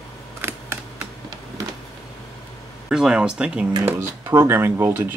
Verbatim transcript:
Originally I was thinking it was programming voltage